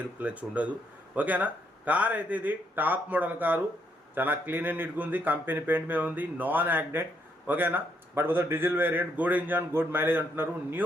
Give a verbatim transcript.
Clutch ఉండదు. ఓకేనా. Car అయితే ఇది టాప్ మోడల్ కారు, చాలా క్లీన్ అండ్ నీట్గా ఉంది, కంపెనీ పెయింట్ మీద ఉంది, నాన్ యాక్సిడెంట్. ఓకేనా. But diesel variant, good engine, good mileage అంటున్నారు. న్యూ